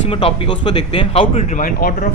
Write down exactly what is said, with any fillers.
topic है उस पर देखते हैं, how to determine order of